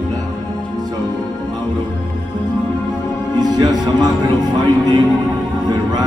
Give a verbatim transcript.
So, Mauro, it's just a matter of finding the right